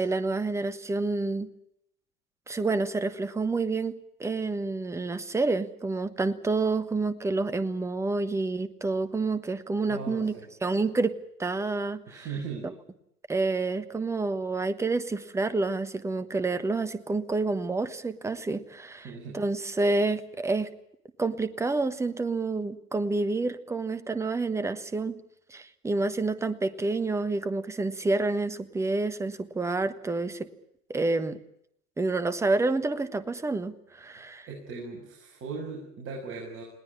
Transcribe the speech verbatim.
La nueva generación, sí, bueno, se reflejó muy bien en, en la serie, como están todos como que los emojis, todo como que es como una Oh, sí. comunicación encriptada, como- eh, es como hay que descifrarlos, así como que leerlos así con código Morse casi. Entonces es complicado, siento como convivir con esta nueva generación y más siendo tan pequeños y como que se encierran en su pieza, en su cuarto y, se, em, y uno no sabe realmente lo que está pasando. Estoy full de acuerdo.